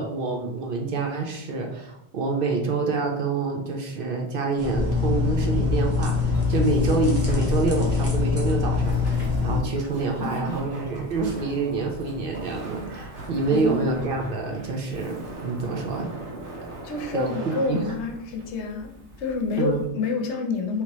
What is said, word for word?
我我们家是，我每周都要跟就是家里人通视频电话，就每周一，就每周六，差不多每周六早上，然后去通电话，然后日日复一日，年复一年这样子。你们有没有这样的，就是嗯怎么说？就是我跟我妈之间，就是没有没有像你那么